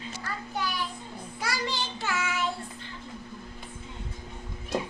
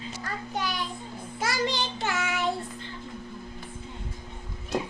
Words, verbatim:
Okay, come here, guys.